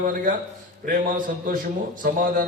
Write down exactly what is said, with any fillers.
ప్రేమ, సంతోషము, సమాధానం